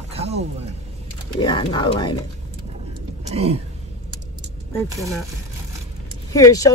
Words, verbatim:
Cold one. Yeah, I know, ain't it? Damn. They fill up. Here, show